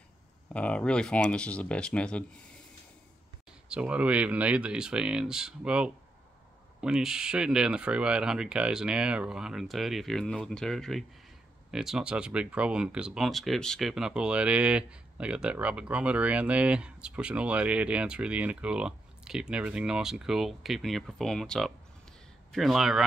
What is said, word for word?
I uh, really find this is the best method. So why do we even need these fans? Well, when you're shooting down the freeway at one hundred k's an hour, or one hundred thirty if you're in the Northern Territory, it's not such a big problem because the bonnet scoop's scooping up all that air. They got that rubber grommet around there, it's pushing all that air down through the intercooler, keeping everything nice and cool, keeping your performance up. If you're in low range,